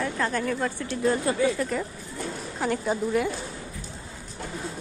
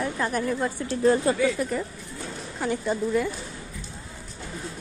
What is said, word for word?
Dhaka university দোয়েল চত্বর থেকে খানিকটা দূরে।